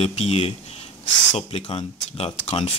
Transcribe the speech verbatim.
P A supplicant dot conf